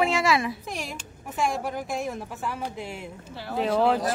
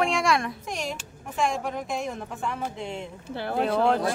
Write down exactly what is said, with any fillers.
¿Ponía ganas? Sí, o sea, por lo que digo, no pasábamos de ocho.